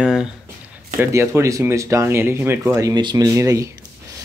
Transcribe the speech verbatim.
कर दिया, थोड़ी सी मिर्च डालनी है लेकिन मेरे को हरी मिर्च मिल नहीं रही।